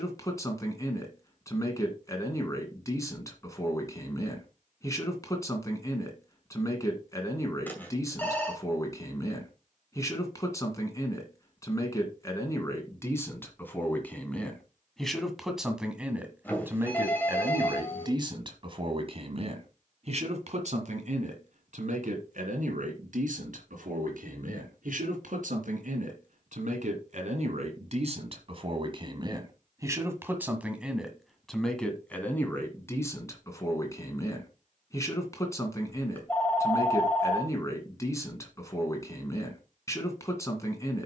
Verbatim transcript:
should have put something in it to make it, at any rate, decent before we came in. He should have put something in it to make it, at any rate, decent before we came in. He should have put something in it to make it, at any rate, decent before we came in. He should have put something in it to make it, at any rate, decent before we came in. He should have put something in it to make it, at any rate, decent before we came in. He should have put something in it to make it, at any rate, decent before we came in. He should have put something in it to make it, at any rate, decent before we came in. He should have put something in it to make it, at any rate, decent before we came in. He should have put something in it